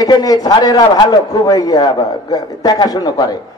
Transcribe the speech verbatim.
এখানে স্যারেরা ভালো, খুব দেখাশোনা করে।